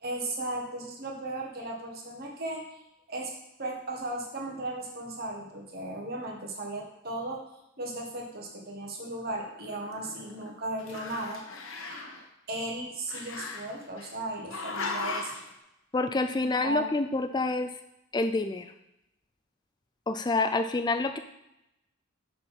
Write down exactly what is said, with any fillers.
Exacto, eso es lo peor, que la persona que es, pre- o sea, básicamente era responsable, porque obviamente sabía todos los defectos que tenía su lugar y aún así nunca le dio nada, él sigue suelto, o sea, y los familiares, Porque al final lo que claro, importa es el dinero. O sea, al final lo que